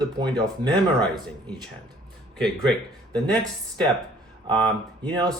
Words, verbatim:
the point of memorizing each hand. Okay, great. The next step, um, you know,